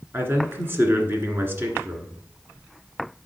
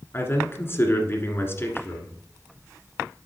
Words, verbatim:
I then considered leaving my stage room.